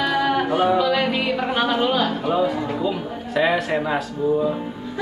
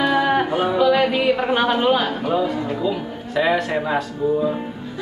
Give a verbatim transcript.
Halo. Boleh diperkenalkan dulu nggak? Halo, assalamualaikum. Saya Sena Asbul.